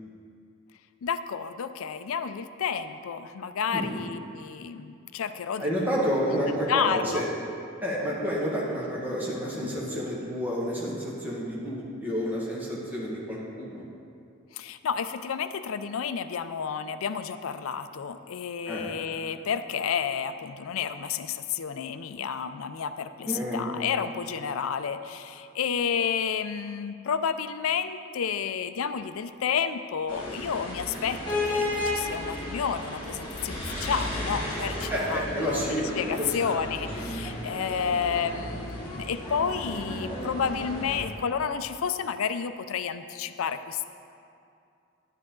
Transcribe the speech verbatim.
D'accordo, okay, diamogli il tempo, magari cercherò di Hai notato un'altra cosa? aiutarlo. Se eh, ma tu hai notato un'altra cosa? Se è una sensazione tua, una sensazione di tutti o una sensazione di qualcuno? No, effettivamente tra di noi ne abbiamo ne abbiamo già parlato, Eh. ehm, perché appunto non era una sensazione mia, una mia perplessità, era un po' generale. Ehm, probabilmente diamogli del tempo, io mi aspetto che che ci sia una riunione, una presentazione ufficiale, no, magari ci Eh, eh, quello daranno delle sì, quello sì. spiegazioni. Ehm, e poi probabilme qualora non ci fosse magari io potrei anticipare ques